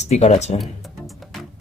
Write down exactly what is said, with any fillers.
Speaker আছে।